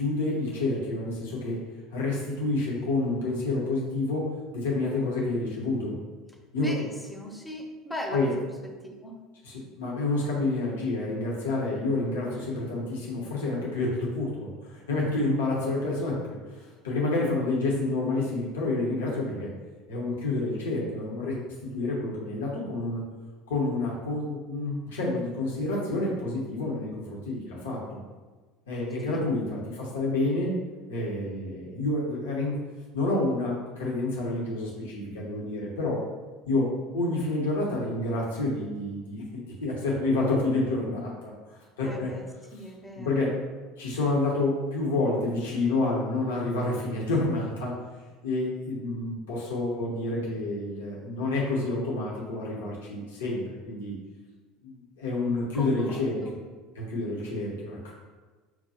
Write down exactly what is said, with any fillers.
chiude il cerchio, nel senso che restituisce con un pensiero positivo determinate cose che hai ricevuto. Io, Verissimo, sì, bella questa poi, prospettiva. sì, sì, ma è uno scambio di energia, ringraziare, io ringrazio sempre tantissimo, forse anche più del dovuto, e anche imbarazzo le persone, per- perché magari fanno dei gesti normalissimi, però io li ringrazio perché è un chiudere il cerchio, è un restituire quello che mi hai dato con, un- con una, con un cenno di considerazione positivo nei confronti di chi l'ha fatto. È, è gratuita, ti fa stare bene, eh, io eh, non ho una credenza religiosa specifica, devo dire, però io ogni fine giornata ringrazio di, di- di- di essere arrivato a fine giornata, Eh beh, perché, sì, è vero. perché ci sono andato più volte vicino a non arrivare a fine giornata e mm, posso dire che il- non è così automatico arrivarci sempre, quindi è un chiudere il Concordo. cerchio, è un chiudere il cerchio, ecco.